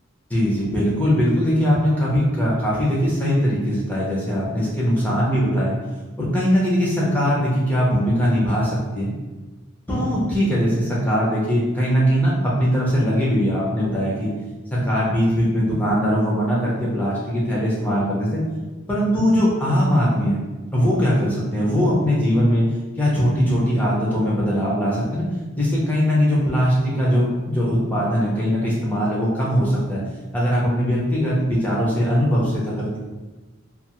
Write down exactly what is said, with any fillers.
जी, जी। बिल्कुल, बिल्कुल देखिए आपने कभी क काफ़ी देखिए सही तरीके से बताया जैसे आपने इसके नुकसान भी बताए और कहीं न कहीं देखिए सरकार देखिए क्या भूमिका निभा सकती है। तो ठीक है, जैसे सरकार देखिए कहीं न कहीं ना अपनी तरफ से लगी हुई है। आपने बताया कि सरकार बीच-बीच में दुकानदारों को मना करती है प्लास्टिक के थैले इस्तेमाल करने से। परंतु जो आम आदमी है, वो क्या कर सकते हैं? वो अपने जीवन में क्या छोटी-छोटी आदतों में बदलाव ला सकते हैं ना, जिससे कहीं न कहीं जो प्लास्टिक का जो जो उत्पादन है, कहीं न कहीं इस्तेमाल है, वो कम हो सकता है? अगर आप अपने व्यक्तिगत विचारों से, अनुभव से अगर